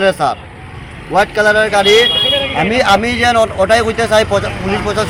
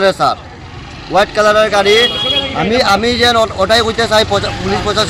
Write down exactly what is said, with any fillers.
sir white কালারের গাড়ি আমি আমি যেন ওটাই কইতে চাই পুলিশ প্রশাসন